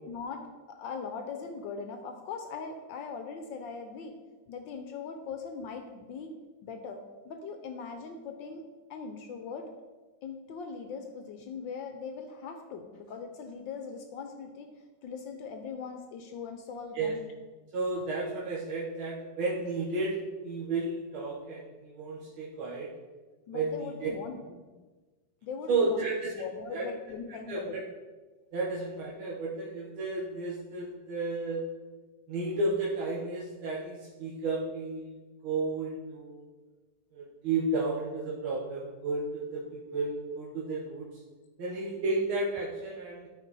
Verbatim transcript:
not a lot isn't good enough. Of course, i i already said I agree that the introvert person might be better, but you imagine putting an introvert into a leader's position where they will have to, because it's a leader's responsibility to listen to everyone's issue and solve them. Yes. So that's what I said, that when needed, he will talk and he won't stay quiet But when they wouldn't needed. want to. They wouldn't So want that to doesn't bother that like doesn't matter. intentionally. But that doesn't matter. But the, if there is the the need of the time is that he speak up, he go into uh, deep down into the problem, go into the people, go to the roots, then he'll take that action and